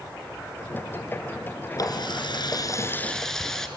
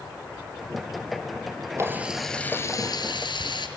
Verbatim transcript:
(no speech)